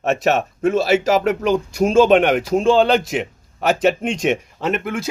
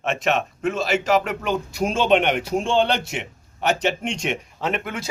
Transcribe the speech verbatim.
અચ્છા, પેલું એક તો આપણે પેલો છૂંડો બનાવે, છૂંડો અલગ છે, આ ચટણી છે, અને પેલું છે